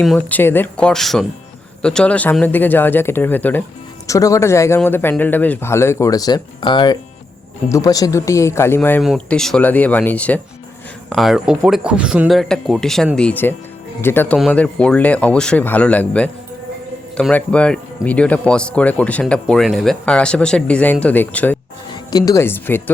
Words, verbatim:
হচ্ছে এদের কর্ষণ। তো চলো সামনের দিকে যাওয়া যাক। এটার ভেতরে ছোটোখাটো জায়গার মধ্যে প্যান্ডেলটা বেশ ভালোই করেছে। আর দুপাশে দুটি এই কালী মায়ের মূর্তি শোলা দিয়ে বানিয়েছে। আর ওপরে খুব সুন্দর একটা কোটেশান দিয়েছে, যেটা তোমাদের পড়লে অবশ্যই ভালো লাগবে। তোমরা একবার ভিডিওটা পজ করে কোটেশানটা পড়ে নেবে। আর আশেপাশের ডিজাইন তো দেখছোই, কিন্তু গাইস ভেতর